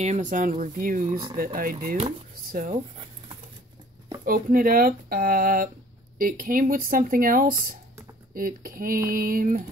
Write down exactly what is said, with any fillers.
Amazon reviews that I do. So, open it up. Uh, it came with something else. It came